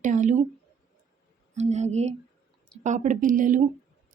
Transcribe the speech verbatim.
చుట్టాలు అలాగే పాపడ బిళ్ళలు